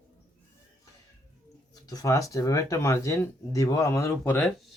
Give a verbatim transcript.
তো ফার্স্ট এভাবে একটা মার্জিন দিব আমাদের উপরের